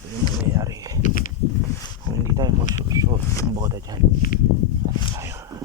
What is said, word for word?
yung nangyayari. Kung hindi tayo for sure sure yung boda dyan, tayo